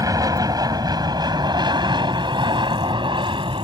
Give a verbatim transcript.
(no speech)